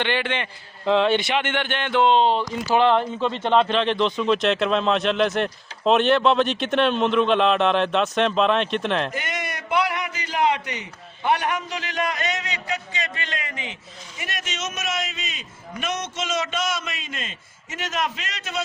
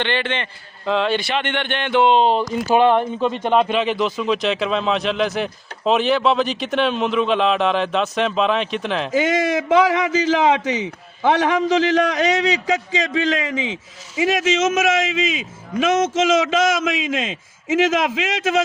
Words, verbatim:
Rate दें। इरशाद इधर जाएँ तो इन थोड़ा इनको भी चला फिरा के दोस्तों को चेक करवाएं माशाल्लाह से। और ये बाबा जी कितने मुंदरों का लाट आ रहा है? दस है, बारह है, कितना है? ए बारह दी लाट ही अल्हम्दुलिल्लाह। ए भी कक्के बिले नहीं, इन्हें दी उम्र आई भी नौ किलो दस महीने, इन्हें दा वेट